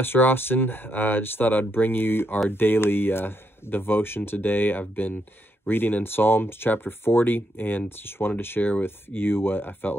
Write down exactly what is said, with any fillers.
Pastor Austin, I uh, just thought I'd bring you our daily uh, devotion today. I've been reading in Psalms chapter forty, and just wanted to share with you what I felt like